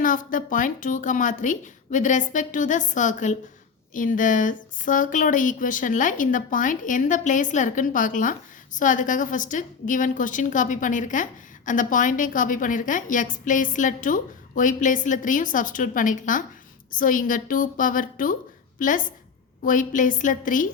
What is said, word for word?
of the point two comma three with respect to the circle. இந்த சர்க்கிளோட ஈக்குவேஷனில் இந்த point எந்த பிளேஸில் இருக்குன்னு பார்க்கலாம். ஸோ அதுக்காக ஃபஸ்ட்டு கிவன் கொஸ்டின் காப்பி பண்ணியிருக்கேன், அந்த பாயிண்ட்டையும் காப்பி பண்ணியிருக்கேன். எக்ஸ் பிளேஸில் டூ, ஒய் பிளேஸில் த்ரீயும் சப்ஸ்டியூட் பண்ணிக்கலாம். ஸோ இங்கே two power two plus Y பிளேஸில் த்ரீ